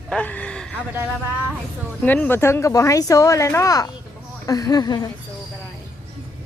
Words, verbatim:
เอาไปได้ละบ้าไฮโซเงินบ่ถึงก็บ่ไฮโซเลยเนาะ